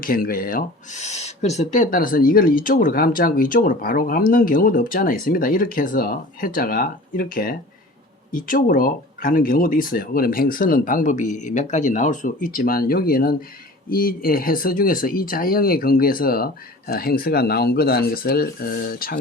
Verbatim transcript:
이렇게 한 거예요. 그래서 때에 따라서는 이걸 이쪽으로 감지 않고 이쪽으로 바로 감는 경우도 없지 않아 있습니다. 이렇게 해서 해자가 이렇게 이쪽으로 가는 경우도 있어요. 그럼 행서는 방법이 몇 가지 나올 수 있지만 여기에는 이 해서 중에서 이 자형에 근거해서 행서가 나온 거라는 것을 참